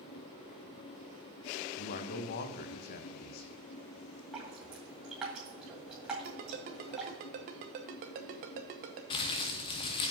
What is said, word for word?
You are no longer his enemies.